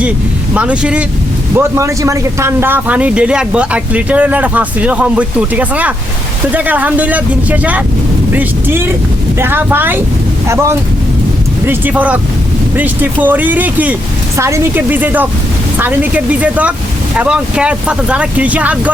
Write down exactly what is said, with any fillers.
কি মানুষেরই বহুত মানুষই মানে কি ঠান্ডা পানি ডেলি এক এক লিটার হলে একটা পাঁচ লিটার কম বইতো ঠিক আছে না। তো যাক আলহামদুলিল্লাহ দিন শেষে বৃষ্টির দেখা পাই এবং বৃষ্টি ফরক বৃষ্টি ফরিরই কি চারিমিকে বিজে দক চারিমিকে বিজে দক এবং খেত পাতা যারা কৃষি হাত